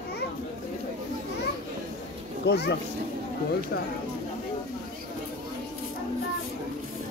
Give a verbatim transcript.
Cosa? Cosa?